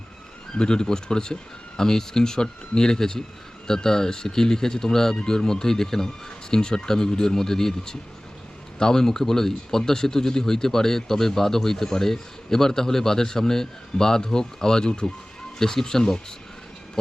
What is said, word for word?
ভিডিওটি পোস্ট করেছে। আমি স্ক্রিনশট নিয়ে রেখেছি, তা তা সে কী লিখেছে তোমরা ভিডিওর মধ্যেই দেখে নাও। স্ক্রিনশটটা আমি ভিডিওর মধ্যে দিয়ে দিচ্ছি। তাও আমি মুখে বলে দিই, পদ্মা সেতু যদি হইতে পারে তবে বাঁধও হইতে পারে। এবার তাহলে বাঁধের সামনে বাঁধ হোক, আওয়াজ উঠুক। Description box.